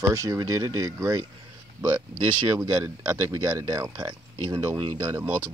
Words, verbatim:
First year we did it, did great. But this year we got it. I think we got it down pat. Even though we ain't done it multiple